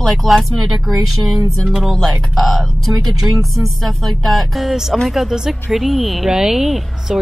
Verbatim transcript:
like last minute decorations and little like uh to make the drinks and stuff like that. Yes, oh my god, those look pretty, right? So